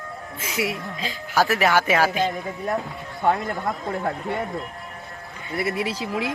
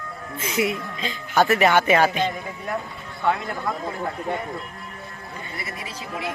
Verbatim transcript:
হাতে দে, হাতে হাতে সবাই মিলে ভাগ করে ভাগ, ঠিক আছে? এদিকে দিয়ে দিচ্ছি মুড়ি।